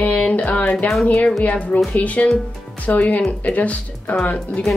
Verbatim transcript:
And uh, down here we have rotation, so you can adjust, uh, you can